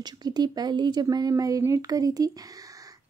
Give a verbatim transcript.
चुकी थी पहले ही जब मैंने मैरिनेट करी थी।